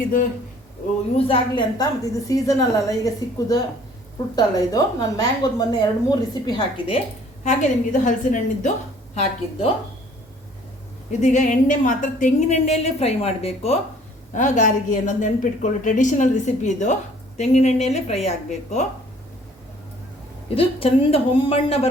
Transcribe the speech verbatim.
ಇದು ಯೂಸ್ ಆಗಲಿ ಅಂತ. ಮತ್ತು ಇದು ಸೀಸನಲ್ ಅಲ್ಲ, ಈಗ ಸಿಕ್ಕುದು ಫ್ರೂಟ್ ಅಲ್ಲ ಇದು. ನಾನು ಮ್ಯಾಂಗೋದು ಮೊನ್ನೆ ಎರಡು ಮೂರು ರೆಸಿಪಿ ಹಾಕಿದೆ. ಹಾಗೆ ನಿಮಗೆ ಇದು ಹಲಸಿನ ಹಣ್ಣಿದ್ದು ಹಾಕಿದ್ದು. ಇದೀಗ ಎಣ್ಣೆ ಮಾತ್ರ ತೆಂಗಿನ ಎಣ್ಣೆಯಲ್ಲೇ ಫ್ರೈ ಮಾಡಬೇಕು. ಗಾರಿಗೆ ಅನ್ನೋದು ನೆನಪಿಟ್ಕೊಳ್ಳಿ, ಟ್ರೆಡಿಷನಲ್ ರೆಸಿಪಿ ಇದು. ತೆಂಗಿನ ಎಣ್ಣೆಯಲ್ಲೇ ಫ್ರೈ ಆಗಬೇಕು. ಇದು ಚಂದ ಹೊಂಬಣ್ಣ